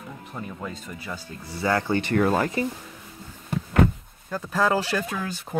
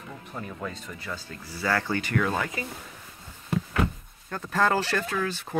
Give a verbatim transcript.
Plenty of ways to adjust exactly to your liking. Got the paddle shifters, of course.